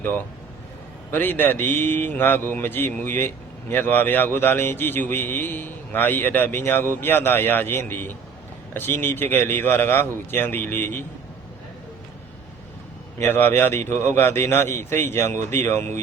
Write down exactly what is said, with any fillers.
တော်ပရိသတ်သည်ငါကိုမကြည့်မူ၍မြတ်စွာဘုရားကိုသာလျှင်ကြည့်ရှုပြီးငါ၏အတ္တပညာကိုပြသရခြင်းသည်အရှိနီးဖြစ်ခဲ့လေသွားတကားဟုကြံသည်လေ၏မြတ်စွာဘုရားသည်ထိုဥက္ကသေန၏စိတ်ကြံကိုသိတော်မူ